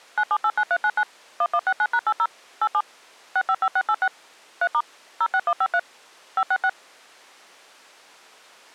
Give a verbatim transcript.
(no speech)